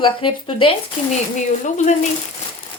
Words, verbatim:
Хліб студентський, мій, мій улюблений.